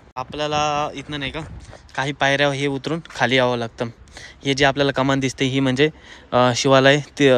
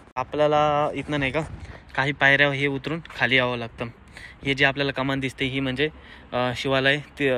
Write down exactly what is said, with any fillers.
आपल्याला इथनं नाही का काही पायऱ्या हे उतरून खाली यावं लागतं. हे जे आपल्याला कमान दिसते ही म्हणजे शिवालय ते